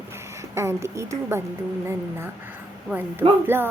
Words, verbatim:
And ಇದು ಬಂದು ನನ್ನ ಒಂದು ಬ್ಲಾಗ್.